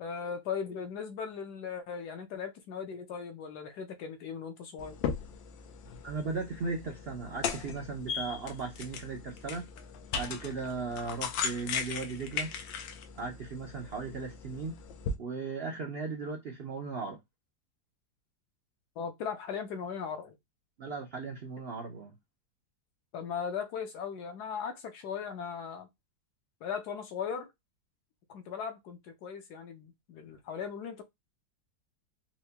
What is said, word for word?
آه طيب بالنسبة لل يعني انت لعبت في نوادي ايه طيب، ولا رحلتك كانت ايه من وانت صغير؟ انا بدات في نادي الترسانة، قعدت فيه مثلا بتاع اربع سنين في نادي الترسانة. بعد كده رحت نادي وادي دجله، قعدت فيه مثلا حوالي ثلاث سنين. واخر نادي دلوقتي في المقاولين العرب. اه بتلعب حاليا في المقاولين العرب. بلعب حاليا في المقاولين العرب اه. طب ما ده كويس قوي. انا عكسك شوية، انا بدأت وانا صغير، كنت بلعب كنت كويس يعني بال- حواليا بيقولوا لي انت